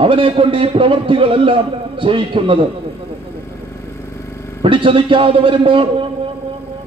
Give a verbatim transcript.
അവനെ കൊണ്ട് ഈ പ്രവൃത്തികളെല്ലാം ചെയ്യിക്കുന്നത്. പിടിച്ചു നിൽക്കാതെ വരുമ്പോൾ